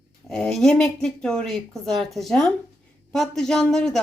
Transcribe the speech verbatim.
e, yemeklik doğrayıp kızartacağım. Patlıcanları da